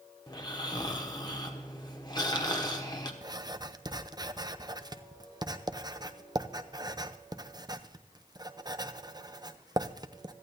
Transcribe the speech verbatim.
(no speech)